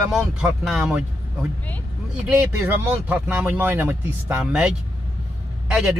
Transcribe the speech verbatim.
Mondhatnám, hogy, hogy így lépésben mondhatnám, hogy majdnem, hogy tisztán megy. Egyedül